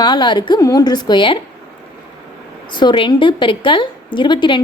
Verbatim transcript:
நாலு ஆறுக்கு மூன்று ஸ்கொயர். ஸோ ரெண்டு பெருக்கல் இருபத்தி ரெண்டு